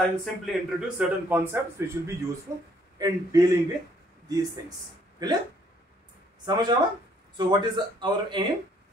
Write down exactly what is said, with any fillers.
I will simply introduce certain concepts which will be useful in dealing with these things. Clear? समझ आवा? So what is our aim?